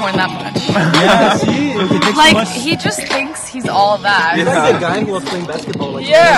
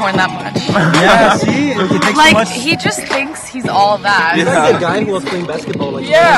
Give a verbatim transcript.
More than that much. Yeah, see? It takes like, so much. He just thinks he's all that. He's yeah. like the guy who was playing basketball. Like, yeah.